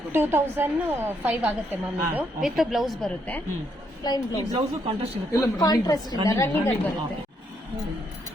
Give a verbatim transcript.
Two thousand five ಆಗುತ್ತೆ ma'am ಇದು with blouse ಬರುತ್ತೆ plain blouse contrast contrast running ಅಲ್ಲಿ ಬರುತ್ತೆ.